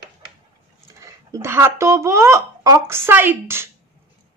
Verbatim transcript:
ধাতব অক্সাইড